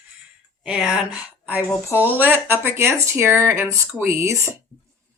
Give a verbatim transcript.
And I will pull it up against here and squeeze.